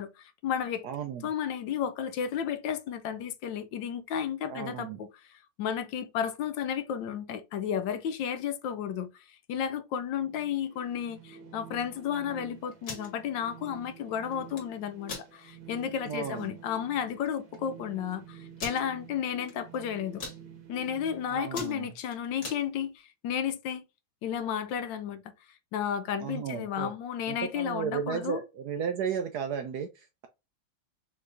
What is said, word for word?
మనం అవును. వ్యక్తిత్వం అనేది ఒకళ్ళ చేతిలో పెట్టేస్తుంది తను తీసుకెళ్ళి. ఇది ఇంకా ఇంకా పెద్ద అవును. తప్పు. మనకి పర్సనల్స్ అనేవి కొన్నుంటాయి. అది ఎవరికీ షేర్ చేసుకోకూడదు. ఇలాగ కొన్నుంటాయి. కొన్ని ఆహ్, ఫ్రెండ్స్ ద్వారా వెళ్ళిపోతుంది కాబట్టి నాకు ఆ అమ్మాయికి గొడవ అవుతూ ఉండేదనమాట. ఎందుకిలా చేశావని. ఆ అమ్మాయి అది కూడా ఒప్పుకోకుండా ఎలా అంటే నేనేం తప్పు చేయలేదు. నేనేదో నా అకౌంట్ అవును. నేనిచ్చాను. నీకేంటి నేనిస్తే ఇలా మాట్లాడేదనమాట. ఆహా! నాకనిపించేది ఓకే. వామ్మో! అంటే నేనైతే ఇలా తను రియలైజ్ ఉండకూడదు రియలైజ్ అయ్యేది కాదా అండి?